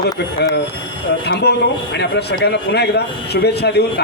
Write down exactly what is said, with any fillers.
थांबवतो आणि आपल्या सगळ्यांना पुन्हा एकदा शुभेच्छा देऊन